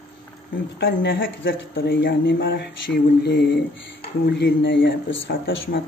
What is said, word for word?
نبقى لنا هكذا تطري، يعني ما راحش يولي يولي لنايا بس خاطرش ما